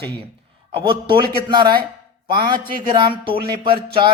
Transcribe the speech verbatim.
चाहिए। अब वो तोल कितना रहा है, पाँच ग्राम तोलने पर चार